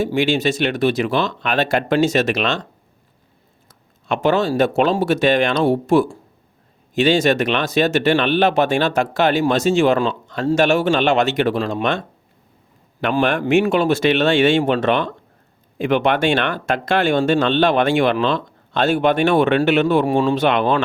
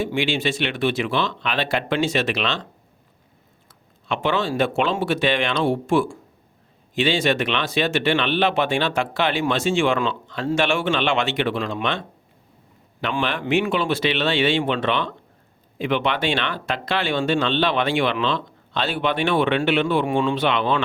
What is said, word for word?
Medium சைஸில் எடுத்து வச்சுருக்கோம், அதை கட் பண்ணி சேர்த்துக்கலாம். அப்புறம் இந்த குழம்புக்கு தேவையான உப்பு இதையும் சேர்த்துக்கலாம். சேர்த்துட்டு நல்லா பார்த்திங்கன்னா தக்காளி மசிஞ்சு வரணும், அந்த அளவுக்கு நல்லா வதக்கி எடுக்கணும். நம்ம நம்ம மீன் குழம்பு ஸ்டைலில் தான் இதையும் பண்ணுறோம். இப்போ பார்த்திங்கன்னா தக்காளி வந்து நல்லா வதங்கி வரணும். அதுக்கு பார்த்திங்கன்னா ஒரு ரெண்டுலேருந்து ஒரு மூணு நிமிஷம் ஆகும்.